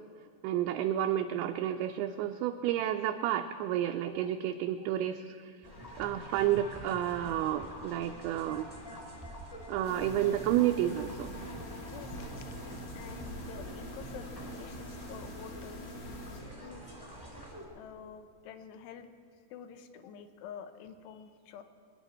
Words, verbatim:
and the environmental organizations also play as a part over here, like educating tourists, uh, fund uh, like uh, uh, even the communities also. Uh, can help tourists make uh, informed choice.